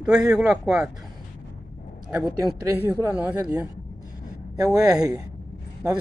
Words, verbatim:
dois vírgula quatro. Aí botei um três vírgula nove ali. É o R